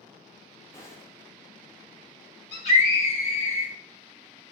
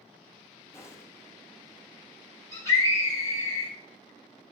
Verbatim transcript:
(no speech)